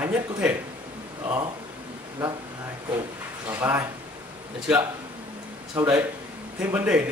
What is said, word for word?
nhất có thể. Đó, lắc hai cổ và vai, được chưa? Sau đấy thêm vấn đề